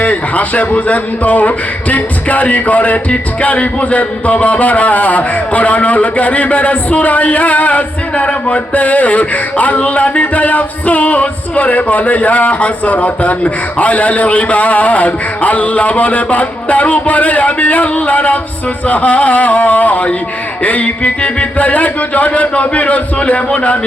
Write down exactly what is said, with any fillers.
হাসে বুঝেন তো, টিটকারি করে টিটকারি বুঝেন তো বাবারা। কোরআনুল কারীমের সূরা ইয়াসিনের মধ্যে আল্লাহ নিজে আফসোস করে বলে ইয়া হাসরাতান আলাল ইবাদ, আল্লাহ বলে বান্দার উপরে আমি আল্লাহর আফসোস হয়। এই পৃথিবীতে একজন নবী রাসূল এমন আমি